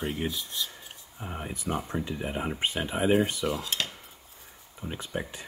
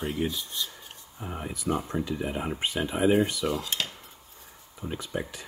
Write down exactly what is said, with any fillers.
very good. Uh, it's not printed at one hundred percent either, so don't expect